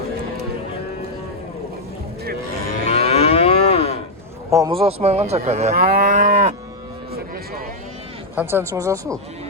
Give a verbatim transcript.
어, 무서웠으면 간 작가냐? 한참 충사수